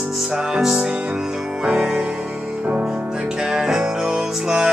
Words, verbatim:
Since I've seen the way the candles light.